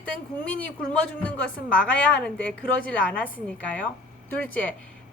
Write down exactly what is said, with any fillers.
국민이 굶어 죽는 것은 막아야 하는데 그러질 않았으니까요. 둘째,